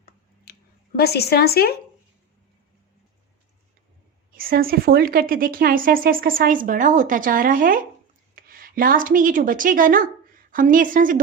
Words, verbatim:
बस इस तरह से इस तरह से फोल्ड करते देखिए ऐसा ऐसा इसका साइज बड़ा होता जा रहा है। लास्ट में ये जो बचेगा ना, हमने इस तरह से